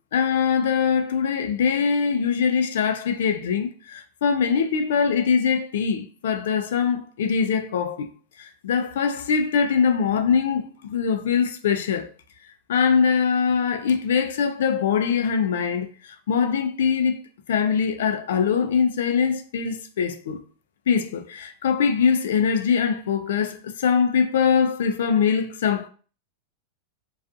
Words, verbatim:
Uh, the today day usually starts with a drink. For many people, it is a tea. For the some, it is a coffee. The first sip that in the morning uh, feels special, and uh, it wakes up the body and mind. Morning tea with family or alone in silence feels peaceful. Peaceful. Coffee gives energy and focus. Some people prefer milk. Some